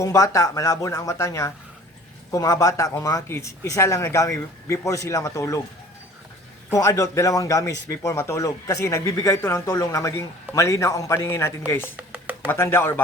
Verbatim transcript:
Kung bata, malabo na ang mata niya. Kung mga bata, kung mga kids, isa lang na gamit before sila matulog. Kung adult, dalawang gamis before matulog. Kasi nagbibigay ito ng tulong na maging malinaw ang paningin natin guys. Matanda or bata.